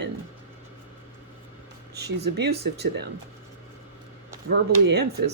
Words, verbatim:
and she's abusive to them, verbally and physically.